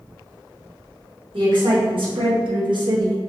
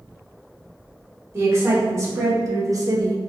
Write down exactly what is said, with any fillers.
The excitement spread through the city.